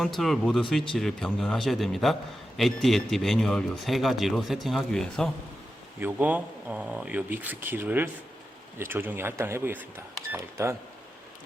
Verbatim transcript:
컨트롤 모드 스위치를 변경을 하셔야 됩니다. 에디, 에디, 매뉴얼 요 세 가지로 세팅하기 위해서 요거 어, 요 믹스 키를 이제 조종에 할당을 해 보겠습니다. 자, 일단